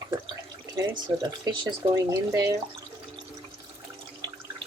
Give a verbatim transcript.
cook. Okay, so the fish is going in there.